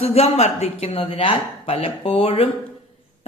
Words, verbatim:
അസുഖം വർദ്ധിക്കുന്നതിനാൽ പലപ്പോഴും